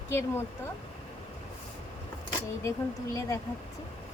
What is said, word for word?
কের মতো। এই দেখুন তুলে দেখাচ্ছি।